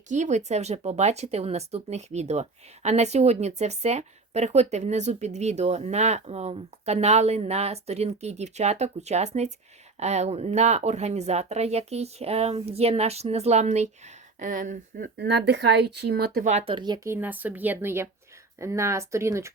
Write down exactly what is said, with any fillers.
які ви це вже побачите у наступних відео. А на сьогодні це все. Переходьте внизу під відео на канали, на сторінки дівчаток, учасниць, на організатора, який є наш незламний, надихаючий мотиватор, який нас об'єднує, на сторіночку